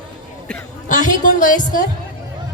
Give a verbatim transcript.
आहे कोण वयस्कर?